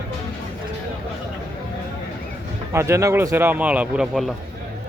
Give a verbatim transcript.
ਅੱਜ ਇਹਨਾਂ ਕੋਲ ਸਿਰਾ ਮਾਲ ਆ ਪੂਰਾ ਫੁੱਲ।